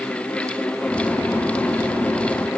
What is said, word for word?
(no speech)